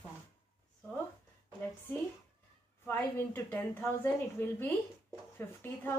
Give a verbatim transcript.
So let's see, five into ten thousand, it will be fifty thousand.